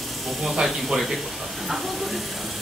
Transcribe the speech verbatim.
僕も最近これ結構使ってます。あ、本当ですか？